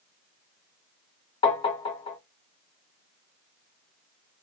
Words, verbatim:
(no speech)